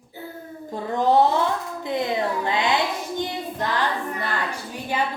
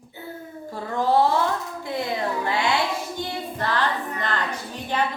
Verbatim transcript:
Протилежні зазначення.